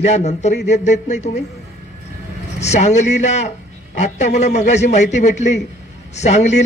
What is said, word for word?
त्यानंतरही देत देत नाही तुम्ही. सांगलीला आता मला मगाशी माहिती भेटली, सांगली